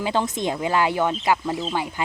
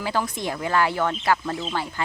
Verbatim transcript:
ไม่ต้องเสียเวลาย้อนกลับมาดูใหม่